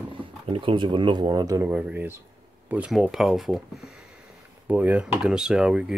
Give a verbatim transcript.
And it comes with another one, I don't know where it is. But it's more powerful. But yeah, we're going to see how it goes.